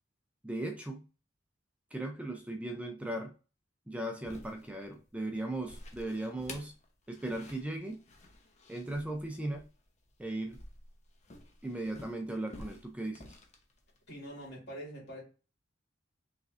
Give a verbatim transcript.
De hecho, creo que lo estoy viendo entrar ya hacia el parqueadero. Deberíamos, deberíamos esperar que llegue, entre a su oficina e ir inmediatamente a hablar con él. ¿Tú qué dices? Sí, no, no, me parece, me parece.